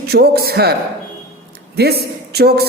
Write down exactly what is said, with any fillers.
chokes her. This chokes